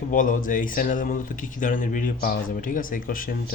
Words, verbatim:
বলো যে এই চ্যানেলে মূলত কী কী ধরনের ভিডিও পাওয়া যাবে, ঠিক আছে? এই কোশ্চেনটা